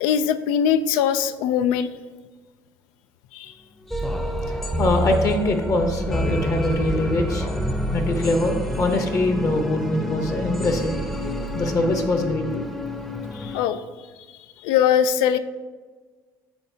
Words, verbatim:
Is the peanut sauce homemade? Uh, I think it was. Uh, it has a really rich, nutty flavor. Honestly, the whole meal was impressive. The service was great. Oh, you are selling.